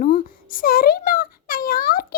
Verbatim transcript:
சரிம்மா, நான் யார்கிட்ட